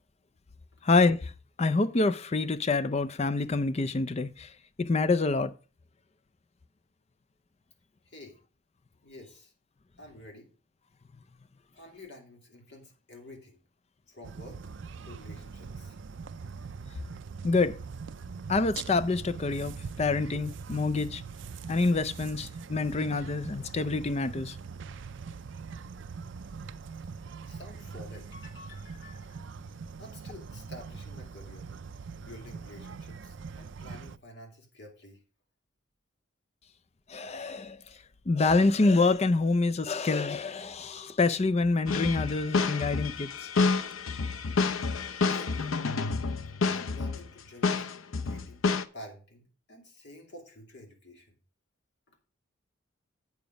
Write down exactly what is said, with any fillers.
Hi, I hope you're free to chat about family communication today. It matters a lot. Hey, yes, I'm ready. Family dynamics influence everything from work to relationships. Good. I've established a career of parenting, mortgage, and investments, mentoring others, and stability matters. Sounds solid. I'm still establishing my career, building relationships, and planning finances carefully. Balancing work and home is a skill, especially when mentoring others and guiding kids. Same. I'm learning to juggle dating, parenting, and saving for future education.